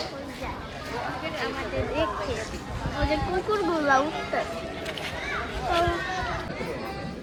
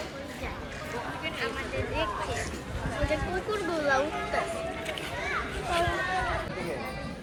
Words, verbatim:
দেখছে কুকুরগুলো উঠতে